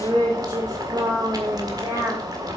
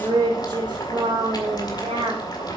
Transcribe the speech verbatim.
Which is going down.